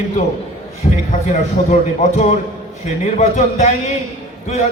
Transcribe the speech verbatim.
কিন্তু শেখ হাসিনা সতেরোটি বছর সে নির্বাচন দেয়নি।